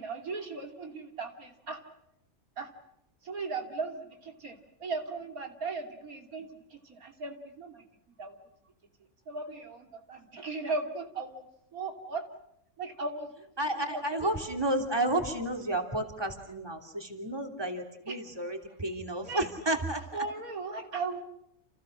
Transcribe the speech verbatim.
Now, Jewish was going to be with our place. Ah, ah, somebody that belongs to the kitchen. When you're coming back, that your degree is going to the kitchen. I said, it's not my degree that will go to the kitchen. It's probably your own daughter's degree now because I was so hot. Like I was. I, I, I hope she knows. I hope she knows you are podcasting now, so she knows that your degree is already paying off. For real, like I,